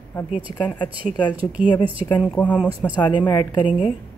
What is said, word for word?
अब ये चिकन अच्छी गल चुकी है। अब इस चिकन को हम उस मसाले में ऐड करेंगे।